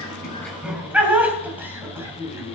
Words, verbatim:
(no speech)